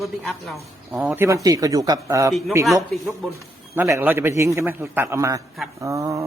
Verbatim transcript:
รถปิกอัพเราอ๋อที่มันปีกก็อยู่กับปีกนกปีกนกบนนั่นแหละเราจะไปทิ้งใช่ไหมเราตัดออกมาครับอ๋อ